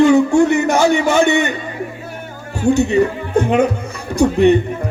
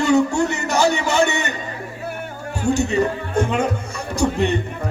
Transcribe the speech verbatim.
ಕೂಲಿ ನಾಲಿ ಮಾಡಿ ಕೂಟಿಗೆ तुम्ही